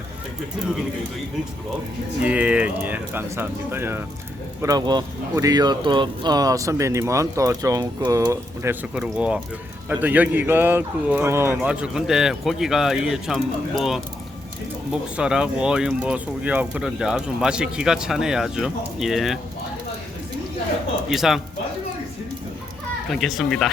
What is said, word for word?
중국이니까 이거 일주로. 예, 예, 감사합니다. 예. 그러고 우리 또 어, 선배님은 또 좀 그 그래서 그러고 하여튼 여기가 그 어, 아주 근데 고기가 이게 참 뭐 목살하고 뭐 소고기하고 그런데 아주 맛이 기가 차네 아주. 예. 이상 끊겠습니다.